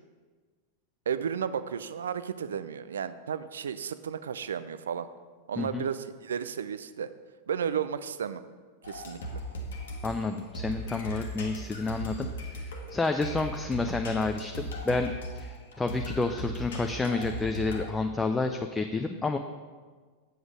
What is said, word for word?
Öbürüne bakıyorsun hareket edemiyor. Yani tabii şey sırtını kaşıyamıyor falan. Onlar Hı-hı. biraz ileri seviyesi de. Ben öyle olmak istemem. Kesinlikle. Anladım. Senin tam olarak ne istediğini anladım. Sadece son kısımda senden ayrıştım. Ben tabii ki de o sırtını kaşıyamayacak derecede bir hantallığa çok iyi değilim ama